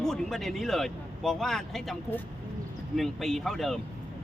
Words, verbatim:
พูดถึงประเด็นนี้เลยบอกว่าให้จำคุกหนึ่งปีเท่าเดิม